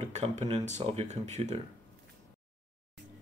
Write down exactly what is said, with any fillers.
the components of your computer.